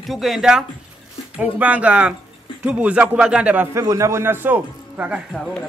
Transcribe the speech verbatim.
tugenda okubanga tubuuza ku baganda baffe bonna bonna so